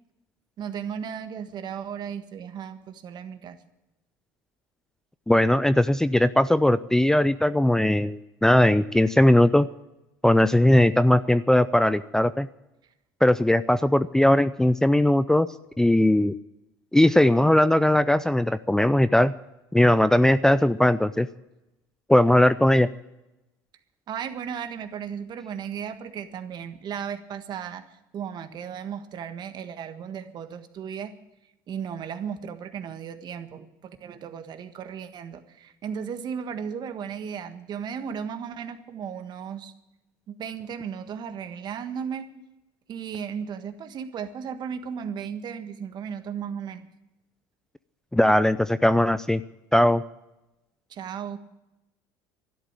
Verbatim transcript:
No tengo nada que hacer ahora y estoy, ajá, pues sola en mi casa. Bueno, entonces si quieres paso por ti ahorita como en nada, en quince minutos, o no sé si necesitas más tiempo de, para alistarte, pero si quieres paso por ti ahora en quince minutos y, y seguimos hablando acá en la casa mientras comemos y tal. Mi mamá también está desocupada, entonces podemos hablar con ella. Ay, bueno, Dani, me parece súper buena idea porque también la vez pasada tu mamá quedó de mostrarme el álbum de fotos tuyas y no me las mostró porque no dio tiempo, porque me tocó salir corriendo. Entonces sí, me parece súper buena idea. Yo me demoro más o menos como unos veinte minutos arreglándome y entonces pues sí, puedes pasar por mí como en veinte, veinticinco minutos más o menos. Dale, entonces quedamos así. Chao. Chao.